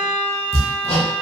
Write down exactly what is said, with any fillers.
(no speech)